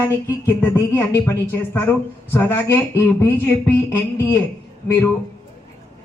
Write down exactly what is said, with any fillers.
దానికి కింద దిగి అన్ని పని చేస్తారు. సో అలాగే ఈ బీజేపీ ఎన్డీఏ మీరు